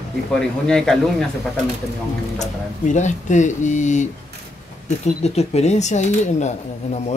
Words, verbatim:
y por injuria y calumnia supuestamente me iban a venir a traer. Mira, este, y de tu, de tu experiencia ahí en la, en la modelo